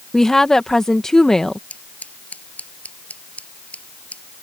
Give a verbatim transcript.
We have at present two males.